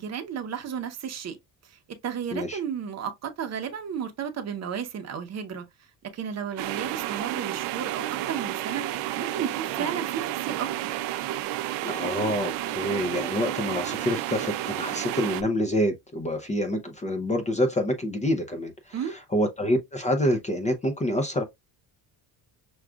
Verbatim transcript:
الجيران لو لاحظوا نفس الشيء. التغيرات ماشي. المؤقتة غالبا مرتبطة بالمواسم أو الهجرة، لكن لو الغياب استمر لشهور أو أكتر من سنة ممكن يكون فعلا في تأثير أكبر. آه، أوكي، يعني وقت ما العصافير اختفت أنا حسيت إن النمل زاد وبقى في أماكن ف برضه زاد في أماكن جديدة كمان، مم. هو التغيير ده في عدد الكائنات ممكن يأثّر